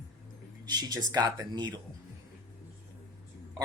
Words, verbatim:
She just got the needle.